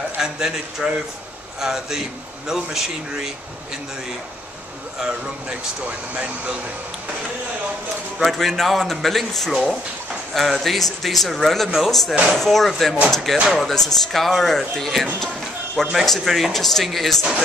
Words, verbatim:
and then it drove uh, the mill machinery in the uh, room next door, in the main building. Right, we're now on the milling floor. Uh, these, these are roller mills. There are four of them altogether, or there's a scourer at the end. What makes it very interesting is that